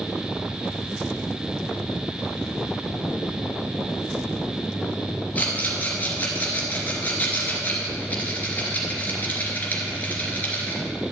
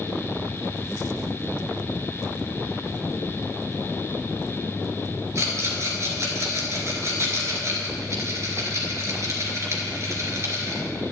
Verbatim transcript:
(no speech)